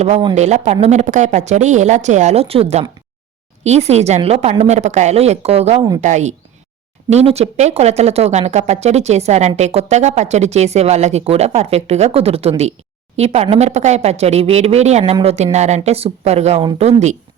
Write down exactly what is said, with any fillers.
నిల్వ ఉండేలా పండు మిరపకాయ పచ్చడి ఎలా చేయాలో చూద్దాం. ఈ సీజన్లో పండు మిరపకాయలు ఎక్కువగా ఉంటాయి. నేను చెప్పే కొలతలతో గనక పచ్చడి చేశారంటే కొత్తగా పచ్చడి చేసే వాళ్ళకి కూడా పర్ఫెక్ట్గా కుదురుతుంది. ఈ పండు మిరపకాయ పచ్చడి వేడివేడి అన్నంలో తిన్నారంటే సూపర్గా ఉంటుంది.